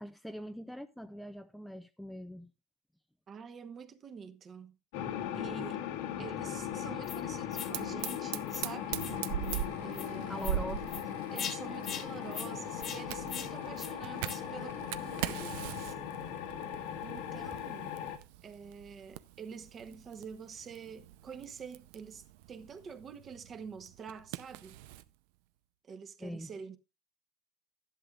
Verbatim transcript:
Acho que seria muito interessante viajar para o México mesmo. Ai, é muito bonito. E eles são muito parecidos com a gente, sabe? Calorosos. Eles são muito calorosos e eles são muito apaixonados pela cultura. Então, é, eles querem fazer você conhecer. Eles têm tanto orgulho que eles querem mostrar, sabe? Eles querem Sim. serem